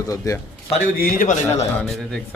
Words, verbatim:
ਦੁੱਧ ਆ ਸਾਰੇ ਉਹ ਜੀਨ ਚ ਪਤਾ ਹੀ ਨਾ ਲਾਇਆ।